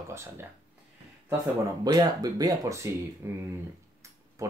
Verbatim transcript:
cosas ya. Entonces, bueno, voy a, voy a por si... Mmm, por